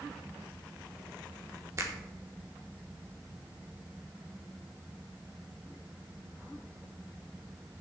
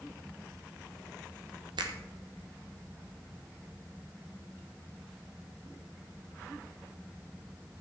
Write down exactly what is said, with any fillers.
(no speech)